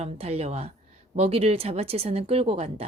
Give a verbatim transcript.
달려와 먹이를 잡아채서는 끌고 간다.